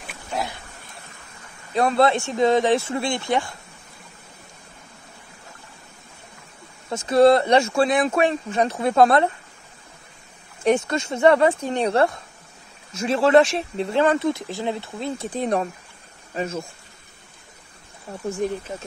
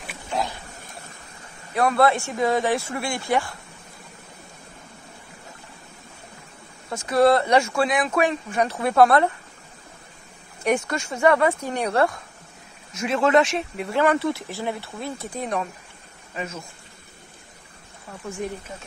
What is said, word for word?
Et on va essayer d'aller soulever des pierres. Parce que là je connais un coin, j'en trouvais pas mal. Et ce que je faisais avant c'était une erreur. Je les relâchais, mais vraiment toutes. Et j'en avais trouvé une qui était énorme un jour. On va poser les claquettes.